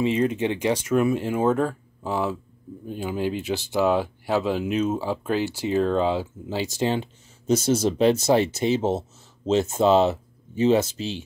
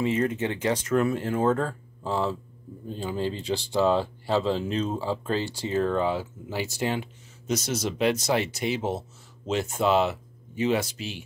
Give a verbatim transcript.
a year to get a guest room in order. Uh, you know, maybe just uh, have a new upgrade to your uh, nightstand. This is a bedside table with uh, U S B